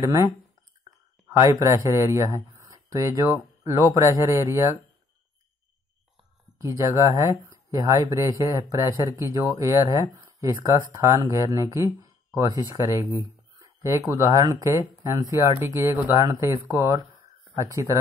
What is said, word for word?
में high pressure area है। तो ये जो लो प्रेशर एरिया की जगह है, ये हाई प्रेशर प्रेशर की जो एयर है इसका स्थान घेरने की कोशिश करेगी। एक उदाहरण के एनसीईआरटी के एक उदाहरण थे, इसको और अच्छी तरह